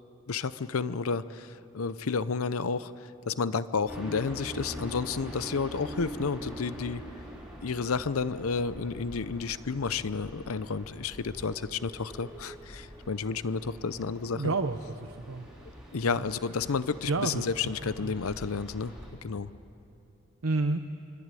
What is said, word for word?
beschaffen können oder, äh, viele hungern ja auch, dass man dankbar auch in der Hinsicht ist. Ansonsten, dass sie halt auch hilft, ne, und die die ihre Sachen dann, äh, in in die in die Spülmaschine einräumt. Ich rede jetzt so, als hätte ich 'ne Tochter. Ich meine, ich wünsche mir 'ne Tochter, ist 'ne andere Sache. Ja, aber Ja, also, dass man wirklich 'n ja, bisschen Selbstständigkeit in dem Alter lernt, ne? Genau. mhm.